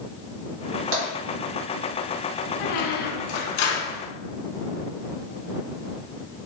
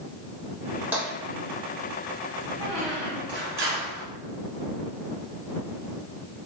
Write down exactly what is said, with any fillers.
(no speech)